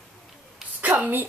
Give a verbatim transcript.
Scammi.